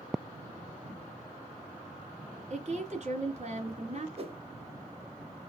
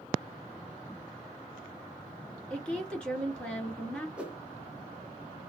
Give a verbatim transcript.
It gave the German plan with a map